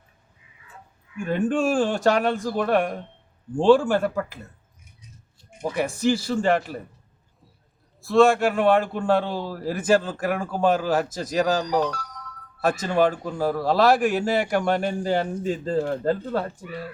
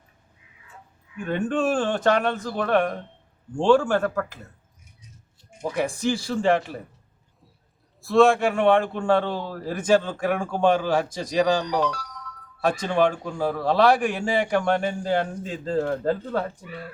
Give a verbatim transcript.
ఈ రెండు ఛానల్స్ కూడా నోరు మెదపట్లేదు, ఒక ఎస్సీ ఇష్యూని దాటలేదు. సుధాకర్ని వాడుకున్నారు, ఎరిచర్ల కిరణ్ కుమార్ హత్య చీరాల్లో హత్యను వాడుకున్నారు. అలాగే ఎన్నేక అనేది దళితుల హత్యని